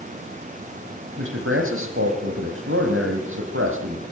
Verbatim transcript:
Mister Francis spoke with an extraordinary suppressed